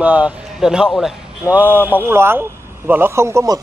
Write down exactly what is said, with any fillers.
đèn hậu này nó bóng loáng và nó không có một